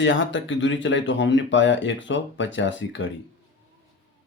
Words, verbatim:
यहाँ तक की दूरी चलाई तो हमने पाया एक सौ पचासी कड़ी।